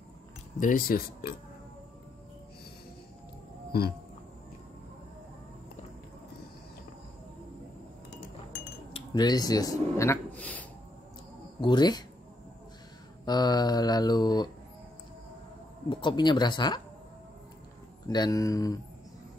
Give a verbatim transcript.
Delicious. Hmm. Delicious, enak, gurih, uh, lalu kopinya berasa dan